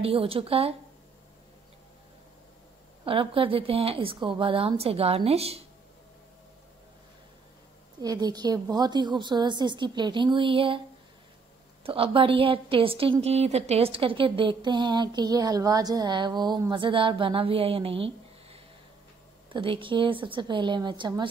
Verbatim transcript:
Ready हो चुका है। और अब कर देते हैं इसको बादाम से गार्निश। ये देखिए बहुत ही खूबसूरत से इसकी प्लेटिंग हुई है। तो अब बारी है टेस्टिंग की। तो टेस्ट करके देखते हैं कि ये हलवा जो है वो मज़ेदार बना भी है या नहीं। तो देखिए सबसे पहले मैं चम्मच